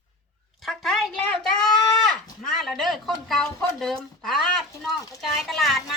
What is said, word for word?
ทักทายอีกแล้วจ้ามาแล้วเด้อคนเก่าคนเดิมพาพี่น้องกระจายตลาดมา